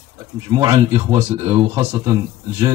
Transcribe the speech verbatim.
مجموعة الإخوة وخاصة الجالية